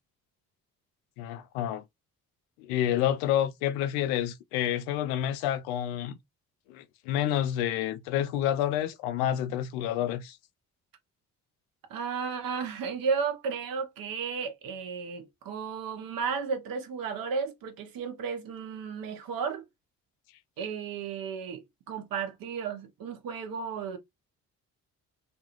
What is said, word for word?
Ajá. Y el otro, ¿qué prefieres? Eh, ¿juegos de mesa con menos de tres jugadores o más de tres jugadores? Ah, yo creo que eh, con más de tres jugadores, porque siempre es mejor eh, compartir un juego